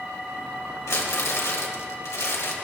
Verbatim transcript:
(no speech)